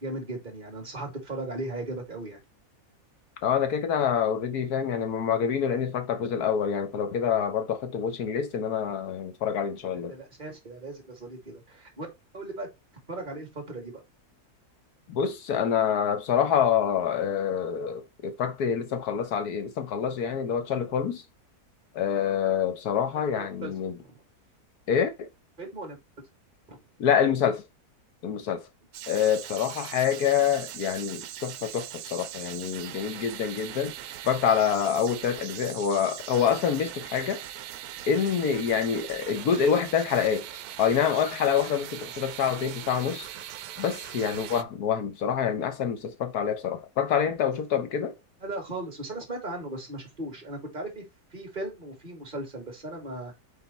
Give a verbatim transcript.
جامد جدا يعني، انصحك تتفرج عليه هيعجبك قوي يعني. اه انا كده كده اوريدي فاهم يعني، هم معجبين لاني اتفرجت على الجزء الاول يعني، فلو كده برضه احطه في واتشنج ليست ان انا اتفرج عليه ان شاء ده الله. الاساس كده، لازم يا صديقي ده. وقول لي بقى تتفرج عليه الفتره دي بقى. بص انا بصراحه آه، اتفرجت لسه مخلص عليه، لسه مخلصه يعني، اللي هو تشارلي هولمز. آه، بصراحه فيلم يعني بس. من ايه. فيلم ولا بس؟ لا المسلسل، المسلسل. آه، بصراحة حاجة يعني تحفة تحفة بصراحة يعني، جميل جدا جدا. اتفرجت على أول ثلاث أجزاء. هو هو أصلا ميزته في حاجة، إن يعني الجزء الواحد ثلاث حلقات. أي نعم، أه حلقة واحدة بس بتحسبها ساعة وتلت، ساعة ونص. بس يعني وهم وهم بصراحة يعني، من أحسن المسلسلات اتفرجت عليها بصراحة. اتفرجت عليه أنت وشفته قبل كده؟ لا لا خالص، بس انا سمعت عنه بس ما شفتوش. انا كنت عارف في في فيلم وفي مسلسل، بس انا ما